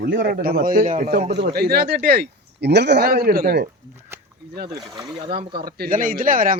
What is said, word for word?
പുള്ളി പറയട്ടെ എട്ട് ഒമ്പത് പത്ത് ഇന്നലത്തെ സാധനം എടുത്താണ് ഇതിലാ വരാൻ